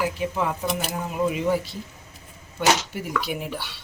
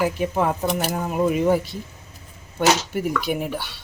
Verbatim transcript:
ഉണ്ടാക്കിയ പാത്രം തന്നെ നമ്മൾ ഒഴിവാക്കി പരിപ്പ് ഇതിലേക്ക് തന്നെ ഇടുക.